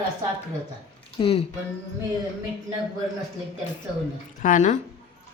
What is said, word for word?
साखरेचा पण मीठ नकभर नसले त्याला चव नाही. हा ना.